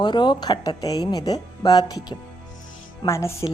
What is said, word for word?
ഓരോ ഘട്ടത്തെയും ഇത് ബാധിക്കും. മനസ്സിലെ